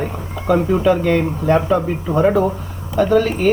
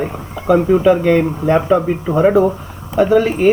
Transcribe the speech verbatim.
computer game, laptop ಬಿಟ್ಟು ಹೊರಡು ಅದರಲ್ಲಿ